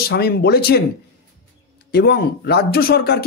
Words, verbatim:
শামীম বলেছেন এবং রাজ্য সরকারকে